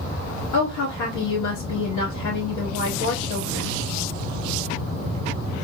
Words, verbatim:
Oh, how happy you must be in not having either wife or children.